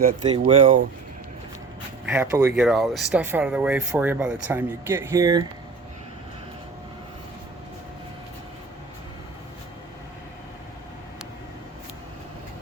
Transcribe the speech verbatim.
that they will happily get all the stuff out of the way for you by the time you get here.